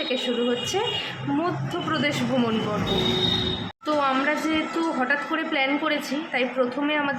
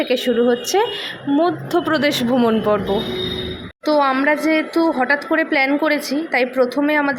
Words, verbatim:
থেকে শুরু হচ্ছে মধ্যপ্রদেশ ভ্রমণ পর্ব। তো আমরা যেহেতু হঠাৎ করে প্ল্যান করেছি, তাই প্রথমে আমাদের